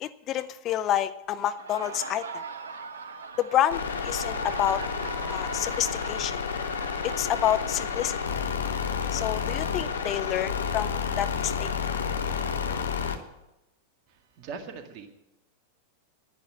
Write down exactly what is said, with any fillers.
It didn't feel like a McDonald's item. The brand isn't about uh, sophistication, it's about simplicity. So, do you think they learned from that mistake? Definitely.